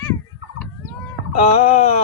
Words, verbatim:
Ah.